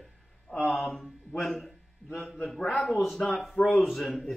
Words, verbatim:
um, when the, the gravel is not frozen,